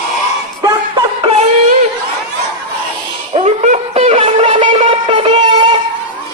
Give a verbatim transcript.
রক্তক্ষয়ী এই মুক্তি সংগ্রামের মধ্য দিয়ে